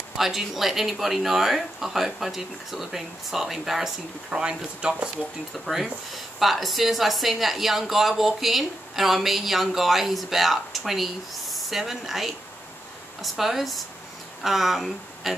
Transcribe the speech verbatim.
I didn't let anybody know. I hope I didn't, because it would have been slightly embarrassing to be crying because the doctors walked into the room. But as soon as I seen that young guy walk in, and I mean young guy, he's about twenty-seven, eight, I suppose. Um, and